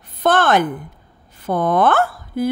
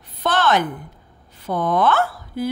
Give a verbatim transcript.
fall. For